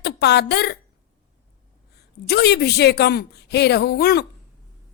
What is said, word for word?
पादर जो अभिषेकम हे रहुगुण